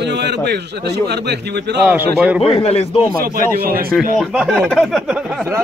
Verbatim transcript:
У него аэрбэг, это чтобы аэрбэг не выпирал. А, чтобы аэрбэг выгнали из дома. Все поодевалось.